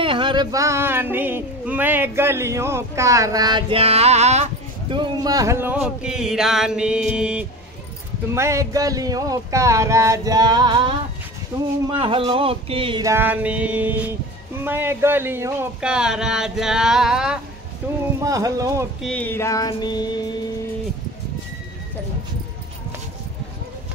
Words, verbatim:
मेहरबानी मैं गलियों का राजा तू महलों की रानी, मैं गलियों का राजा तू महलों की रानी, मैं गलियों का राजा तू महलों की रानी।